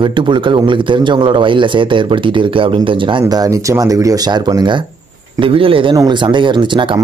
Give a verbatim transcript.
வெட்டுப்புழுக்கள் உங்களுக்கு தெரிஞ்சவங்களோட வயலில் சேத்தை ஏற்படுத்திட்டு இருக்குது அப்படின்னு தெரிஞ்சுன்னா இந்த நிச்சயமாக இந்த வீடியோ ஷேர் பண்ணுங்கள். இந்த வீடியோவில் ஏதேனும் உங்களுக்கு சந்தேகம் இருந்துச்சுன்னா